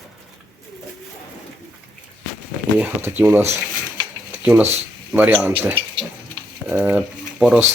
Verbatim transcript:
І отакі у нас такі у нас варіанти. Порос